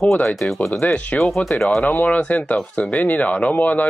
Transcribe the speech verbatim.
放題ということで、主要ホテルアラモアナセンターを含む便利なアラモアナ